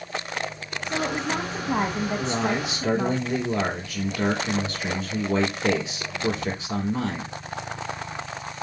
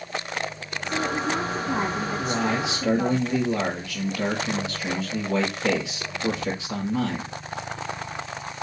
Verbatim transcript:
His eyes, startlingly large and dark in a strangely white face, were fixed on mine.